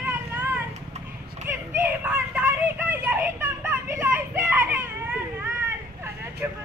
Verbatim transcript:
इसकी ईमानदारी का यही तमगा मिला इसे।